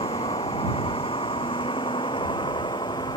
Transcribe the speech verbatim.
(no speech)